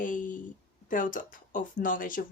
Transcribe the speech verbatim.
a build-up of knowledge of